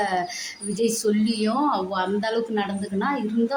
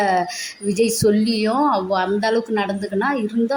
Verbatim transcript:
விஜய் சொல்லியும் அந்த அளவுக்கு நடந்துக்குன்னா இருந்தும்